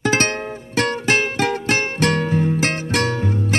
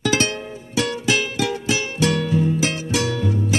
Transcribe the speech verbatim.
(no speech)